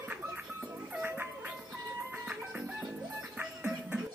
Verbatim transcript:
(no speech)